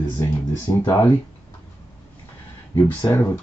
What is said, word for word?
desenho desse entalhe e observa